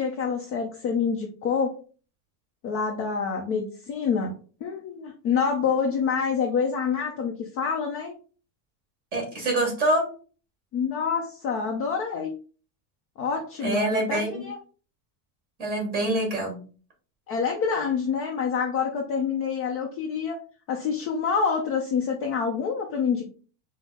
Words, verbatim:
aquela série que você me indicou, lá da medicina, hum, não, boa demais, é Grey's Anatomy que fala, né? É, você gostou? Nossa, adorei. Ótimo. Ela é bem, ela é bem legal. Ela é grande, né? Mas agora que eu terminei ela, eu queria assistir uma outra, assim. Você tem alguma para me indicar?